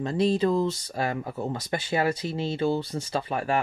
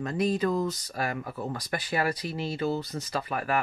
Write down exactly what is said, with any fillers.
my needles. Um, I've got all my speciality needles and stuff like that.